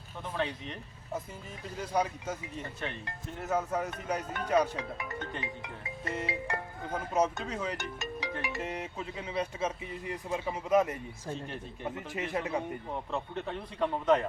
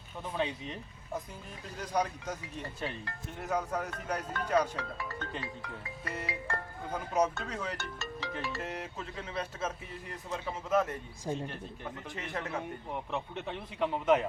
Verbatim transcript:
ਕਦੋਂ ਬਣਾਈ ਸੀ ਇਹ? ਅਸੀਂ ਜੀ ਪਿਛਲੇ ਸਾਲ ਕੀਤਾ ਸੀ ਜੀ। ਅੱਛਾ ਜੀ। ਪਿਛਲੇ ਸਾਲ ਸਾਰੇ ਅਸੀਂ ਲਾਏ ਸੀ ਜੀ ਚਾਰ ਸ਼ੈੱਡ। ਠੀਕ ਹੈ ਜੀ। ਠੀਕ ਹੈ। ਤੇ ਸਾਨੂੰ ਪ੍ਰੋਫਿਟ ਵੀ ਹੋਇਆ ਜੀ। ਠੀਕ ਹੈ ਜੀ। ਤੇ ਕੁਝ ਕੁ ਇਨਵੈਸਟ ਕਰਕੇ ਜੀ ਅਸੀਂ ਇਸ ਵਾਰ ਕੰਮ ਵਧਾ ਲਿਆ ਜੀ। ਠੀਕ ਹੈ। ਠੀਕ ਹੈ। ਅਸੀਂ ਛੇ ਸ਼ੈੱਡ ਕਰਤੇ ਜੀ। ਪ੍ਰੋਫਿਟ ਤਾਂ ਜੀ ਤੁਸੀਂ ਕੰਮ ਵਧਾਇਆ।